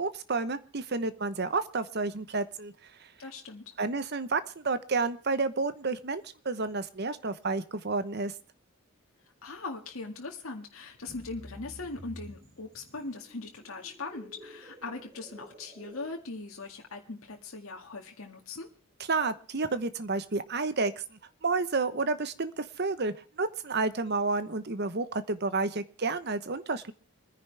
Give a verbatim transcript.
Obstbäume, die findet man sehr oft auf solchen Plätzen. Das stimmt. Brennnesseln wachsen dort gern, weil der Boden durch Menschen besonders nährstoffreich geworden ist. Ah, okay, interessant. Das mit den Brennnesseln und den Obstbäumen, das finde ich total spannend. Aber gibt es dann auch Tiere, die solche alten Plätze ja häufiger nutzen? Klar, Tiere wie zum Beispiel Eidechsen, Mäuse oder bestimmte Vögel nutzen alte Mauern und überwucherte Bereiche gern als Unterschlupf.